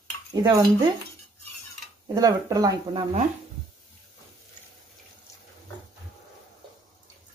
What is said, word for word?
இதை வந்து இதில் விட்டுறலாம். இப்போ நம்ம